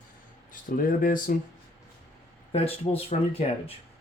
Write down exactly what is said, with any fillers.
Just a little bit of some vegetables from your cabbage.